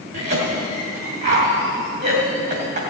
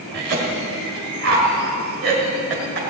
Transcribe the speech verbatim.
(no speech)